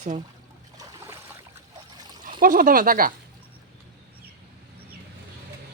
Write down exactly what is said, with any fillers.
Posso botar minha daga?